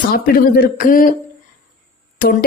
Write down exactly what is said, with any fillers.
சாப்பிடுவதற்கு தொண்டை